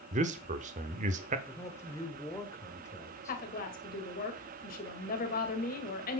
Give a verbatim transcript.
This person is. About the new war contracts. Half a glass will do the work. You should never bother me or any